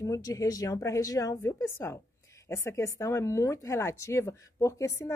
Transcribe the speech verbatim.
muito de região para região, viu, pessoal? Essa questão é muito relativa, porque se na